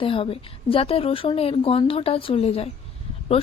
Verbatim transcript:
রাখতে হবে যাতে রসুনের গন্ধটা চলে যায়।